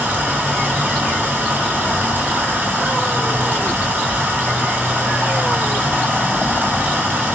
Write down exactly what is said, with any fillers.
(no speech)